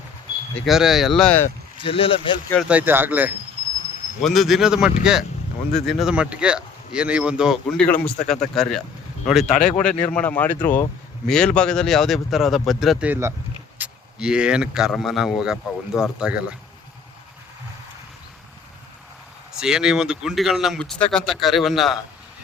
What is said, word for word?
ಯಾಕಂದರೆ ಎಲ್ಲ ಚೆಲ್ಲೆಲ್ಲ ಮೇಲೆ ಕೇಳ್ತೈತೆ ಆಗಲೇ. ಒಂದು ದಿನದ ಮಟ್ಟಿಗೆ ಒಂದು ದಿನದ ಮಟ್ಟಿಗೆ ಏನು ಈ ಒಂದು ಗುಂಡಿಗಳು ಮುಚ್ಚತಕ್ಕಂಥ ಕಾರ್ಯ ನೋಡಿ. ತಡೆಗೋಡೆ ನಿರ್ಮಾಣ ಮಾಡಿದ್ರು ಮೇಲ್ಭಾಗದಲ್ಲಿ ಯಾವುದೇ ಥರದ ಭದ್ರತೆ ಇಲ್ಲ. ಏನು ಕರ್ಮನ ಹೋಗಪ್ಪ, ಒಂದು ಅರ್ಥ ಆಗಲ್ಲ. ಏನು ಈ ಒಂದು ಗುಂಡಿಗಳನ್ನ ಮುಚ್ಚತಕ್ಕಂಥ ಕಾರ್ಯವನ್ನು